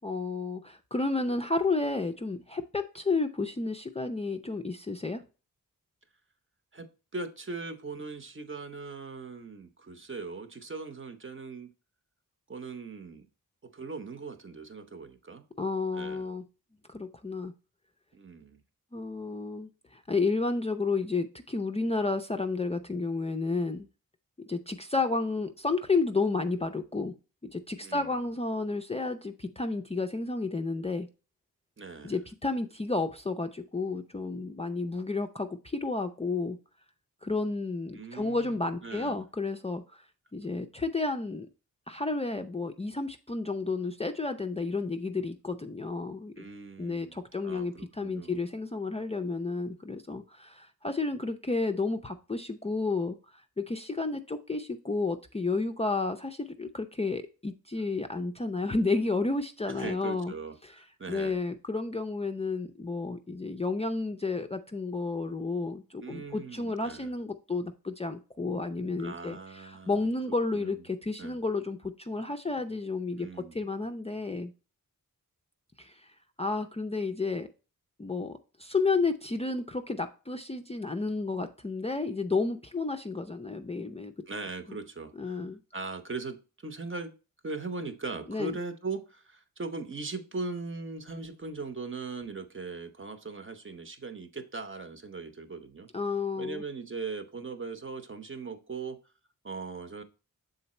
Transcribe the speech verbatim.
어 그러면은 하루에 좀 햇볕을 보시는 시간이 좀 있으세요? 햇볕을 보는 시간은 글쎄요. 직사광선을 쬐는 거는 어 별로 없는 것 같은데요, 생각해 보니까. 예. 어 그렇구나. 음. 어 아니 일반적으로 이제 특히 우리나라 사람들 같은 경우에는 이제 직사광 선크림도 너무 많이 바르고 이제 음. 직사광선을 쐬야지 비타민 D가 생성이 되는데 이제 네. 비타민 D가 없어 가지고 좀 많이 무기력하고 피로하고 그런 경우가 좀 음. 네. 많대요. 그래서 이제 최대한 하루에 뭐 이삼십 분 정도는 쐬 줘야 된다 이런 얘기들이 있거든요. 네. 음. 아 적정량의 비타민 그렇군요. D를 생성을 하려면은. 그래서 사실은 그렇게 너무 바쁘시고 이렇게 시간에 쫓기시고 어떻게 여유가 사실 그렇게 있지 않잖아요. 내기 네 어려우시잖아요. 그렇죠. 네. 네. 그런 경우에는 뭐 이제 영양제 같은 거로 쪼금 음. 보충을 네. 하시는 것도 나쁘지 않고 아니면 이제 아 먹는 걸로 그렇군요. 이렇게 네. 드시는 걸로 좀 보충을 하셔야지 좀 이게 음. 버틸 만한데 아 그런데 이제 뭐 수면의 질은 그렇게 나쁘시진 않은 것 같은데 이제 너무 피곤하신 거잖아요 매일매일. 그쵸, 네 그쵸. 그렇죠. 예. 아 그래서 좀 생각을 해 보니까 네. 그래도 조금 이십 분 삼십 분 정도는 이렇게 '광합성을 할 수 있는 시간이 있겠다.'라는 생각이 들거든요. 어. 왜냐면 이제 본업에서 점심 먹고 어 저